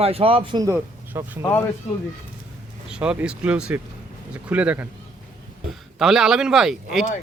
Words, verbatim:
ভাই সব সুন্দর, সব সুন্দর, সব এক্সক্লুসিভ, সব এক্সক্লুসিভ। খুলে দেখান তাহলে আলামিন ভাই। এই